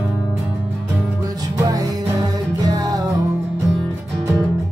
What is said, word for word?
(no speech)